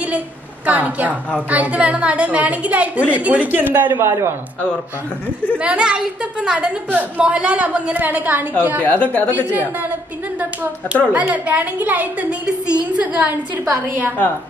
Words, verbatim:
ഇത് വേണം നടൻ വേണമെങ്കിൽ പുലിക്ക് എന്തായാലും പാല് വേണം, അത് ഉറപ്പാണ്. വേണേ അതിലത്തെ ഇപ്പൊ നടന് ഇപ്പൊ മോഹൻലാലാകുമ്പോ ഇങ്ങനെ വേണേ കാണിക്കാം. പിന്നെന്താ ഇപ്പൊ അല്ല വേണമെങ്കിൽ അതിലത്തെ എന്തെങ്കിലും സീൻസ് ഒക്കെ കാണിച്ചിട്ട് പറയാ.